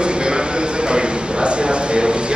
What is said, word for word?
Integrantes de este cabildo. Gracias, eh, oficial.